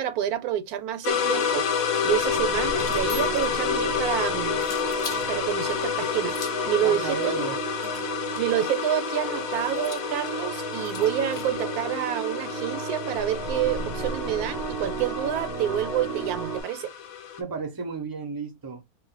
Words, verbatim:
para poder aprovechar más el tiempo de esa semana y ahí aprovechamos para, para conocer Cartagena. Me lo dejé todo, me lo dejé todo aquí anotado, Carlos, y voy a contactar a una agencia para ver qué opciones me dan y cualquier duda te vuelvo y te llamo, ¿te parece? Me parece muy bien, listo.